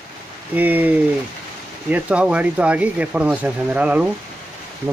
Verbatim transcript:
y, y estos agujeritos aquí, que es por donde se encenderá la luz,